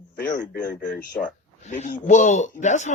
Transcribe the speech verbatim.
very, very, very sharp. Maybe well, that's how.